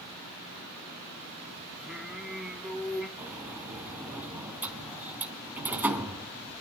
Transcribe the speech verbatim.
(no speech)